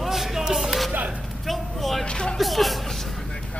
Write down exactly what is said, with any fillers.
Come on, come on.